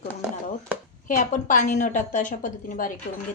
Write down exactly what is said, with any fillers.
करून घेणार आहोत. हे आपण पाणी न टाकता अशा पद्धतीने बारीक करून घेतलं